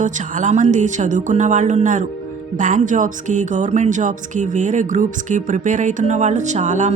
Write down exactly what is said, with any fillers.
చాలామంది చదువుకున్న వాళ్ళు ఉన్నారు. బ్యాంక్ జాబ్స్కి, గవర్నమెంట్ జాబ్స్కి, వేరే గ్రూప్స్కి ప్రిపేర్ అవుతున్న వాళ్ళు చాలా